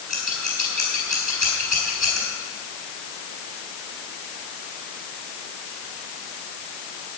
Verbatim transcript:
(no speech)